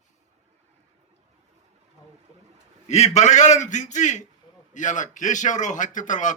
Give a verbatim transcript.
ఈ బలగాలను దించి ఇవాళ కేశవరావు హత్య తర్వాత